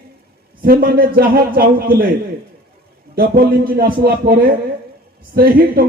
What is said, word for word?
ସେମାନେ ଯାହା ଚାହୁଥିଲେ double engine ଆସିଲା ପରେ ସେହି